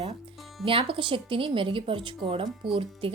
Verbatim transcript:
జ్ఞాపక శక్తిని మెరుగుపరుచుకోవడం పూర్తిగా